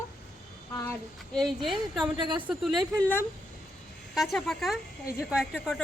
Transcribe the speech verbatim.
আর এই যে টমেটো গাছ তো তুলেই ফেললাম কাঁচা পাকা, এই যে কয়েকটা